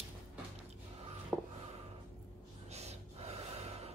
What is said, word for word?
(no speech)